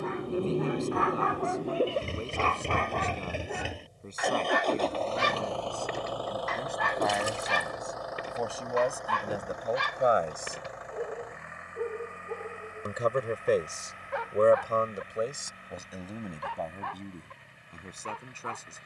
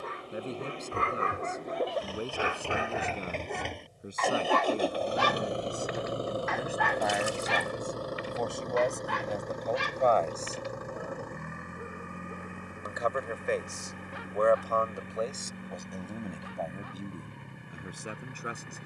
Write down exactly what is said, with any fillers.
Heavy lips and eyes, waist of slender skies, her sight clear of all noise, and quenched the fire of science, for she was even as the poet cries, and covered her face, whereupon the place was illuminated by her beauty, and her seven tresses